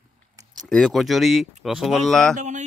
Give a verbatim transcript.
এই কচুরি রসগোল্লা